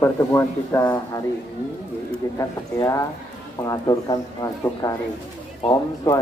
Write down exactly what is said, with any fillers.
Pertemuan kita hari ini diizinkan saya mengaturkan pengasuh karir Om